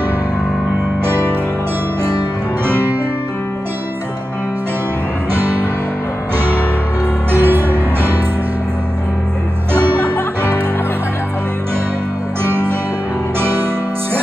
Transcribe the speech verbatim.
(no speech)